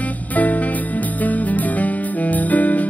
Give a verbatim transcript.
(no speech)